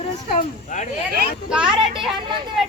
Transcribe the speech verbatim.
కారటి హనుమంతుడు